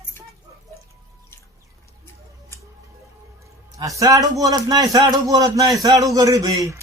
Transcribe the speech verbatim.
साडू बोलत नाही, साडू बोलत नाही, साडू गरीब आहे.